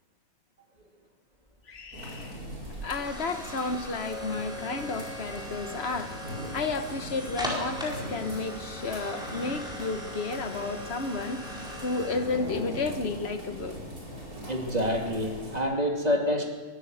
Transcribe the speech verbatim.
Uh, that sounds like my kind of character's arc. I appreciate when authors can make sh- make you care about someone who isn't immediately likable. Exactly, and it's a test